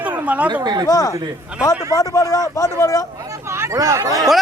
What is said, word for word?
பாட்டு பாட்டு பாடுங்க பாட்டு பாடுங்க